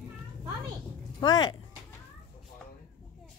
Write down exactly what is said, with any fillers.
Mommy. What?